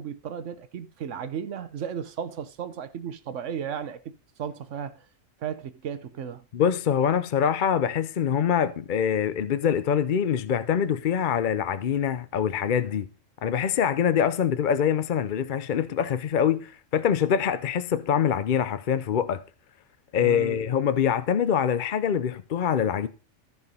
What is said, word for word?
بالطريقه ديت اكيد في العجينه، زائد الصلصه الصلصه اكيد مش طبيعيه يعني، اكيد الصلصه فيها فيها تريكات وكده. بص، هو انا بصراحه بحس ان هما آه، البيتزا الايطالي دي مش بيعتمدوا فيها على العجينه او الحاجات دي. انا بحس العجينه دي اصلا بتبقى زي مثلا رغيف عيش، لان بتبقى خفيفه قوي، فانت مش هتلحق تحس بطعم العجينه حرفيا في بقك. آه، امم هما بيعتمدوا على الحاجه اللي بيحطوها على العجينه.